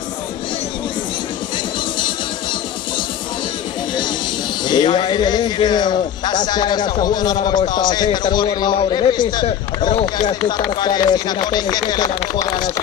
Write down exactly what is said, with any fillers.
Ja edelleenkin tässä erässä huonona poistaa se, että nuori Lauri Lepistö rohkeasti tarkkailee siinä Toni Keselän koneessa.